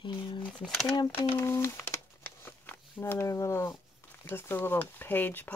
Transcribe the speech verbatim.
And some stamping. Another little, just a little page